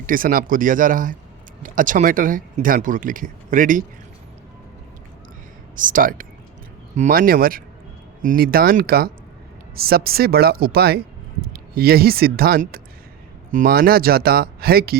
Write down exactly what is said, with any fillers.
Dictation आपको दिया जा रहा है, अच्छा मैटर है, ध्यानपूर्वक लिखिए। Ready, start. मान्यवर, निदान का सबसे बड़ा उपाय यही सिद्धांत माना जाता है कि